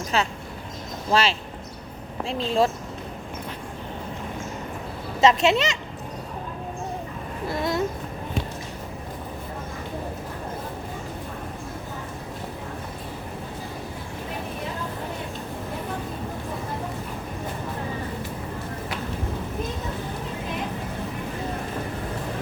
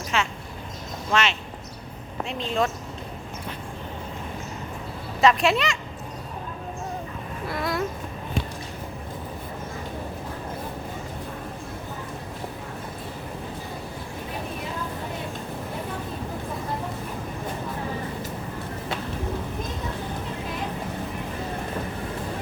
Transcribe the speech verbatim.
ค่ะว่ายไม่มีรถจับแค่นี้อืม